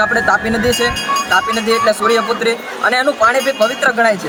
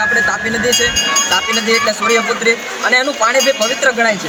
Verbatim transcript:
આપણે તાપી નદી છે, તાપી નદી એટલે સૂર્યપુત્રી, અને એનું પાણી બી પવિત્ર ગણાય છે.